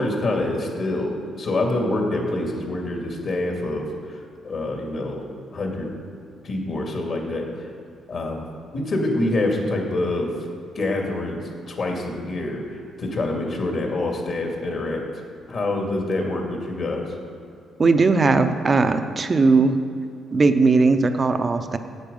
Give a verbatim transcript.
It's kind of instilled. So I've done work at places where there's a staff of, uh, you know, one hundred people or so like that. Um, we typically have some type of gatherings twice a year to try to make sure that all staff interact. How does that work with you guys? We do have uh, two big meetings. They're called all staff